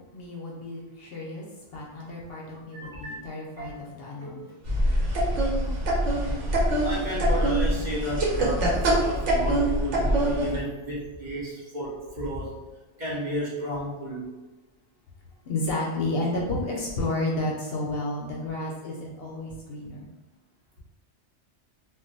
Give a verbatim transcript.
me would be curious, but another part of me would be terrified of the unknown. I can only say that even with its flaws can be a strong pull. Exactly, and the book explored that so well. The grass isn't always greener.